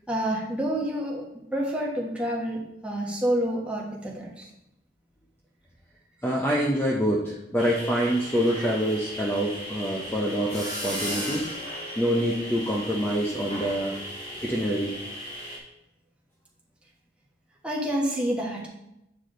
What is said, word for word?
Uh, do you prefer to travel uh, solo or with others? Uh, I enjoy both, but I find solo travels allow uh, for a lot of spontaneity. No need to compromise on the itinerary. I can see that.